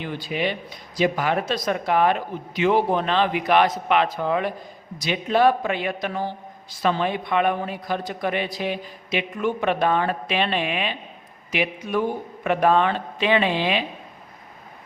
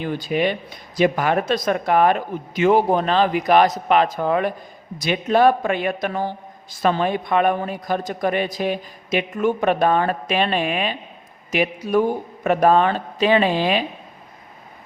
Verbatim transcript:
છે જે ભારત સરકાર ઉદ્યોગોના વિકાસ પાછળ જેટલા પ્રયત્નો સમય ફાળવણી ખર્ચ કરે છે તેટલું પ્રદાન તેણે તેટલું પ્રદાન તેણે